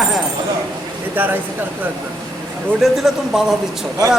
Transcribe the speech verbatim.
হ্যাঁ এই দাঁড়াইছে তার ওটা দিলে তুমি বাধা দিচ্ছ।